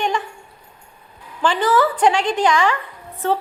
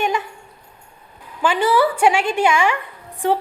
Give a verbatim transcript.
ಎಲ್ಲ ಮನು ಚೆನ್ನಾಗಿದ್ಯಾ? ಸೂಪರ್.